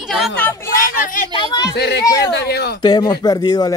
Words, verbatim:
Yo también. Se recuerda, viejo. Te hemos perdido, Ale.